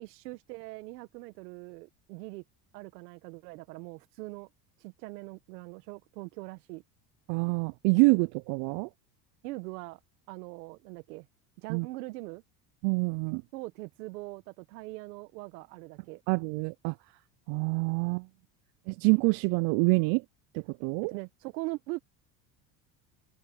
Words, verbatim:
一周してにひゃくメートルギリあるかないかぐらいだから、もう普通のちっちゃめのグラウンド、東京らしい。ああ、遊具とかは？遊具は、あの、なんだっけ、ジャングルジムうんうん、と鉄棒だとタイヤの輪があるだけ。あるあ、あーえ人工芝の上にってこと？ね、そこの部